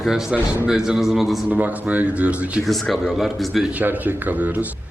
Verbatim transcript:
Arkadaşlar şimdi Ecanız'ın odasına bakmaya gidiyoruz. İki kız kalıyorlar. Biz de iki erkek kalıyoruz.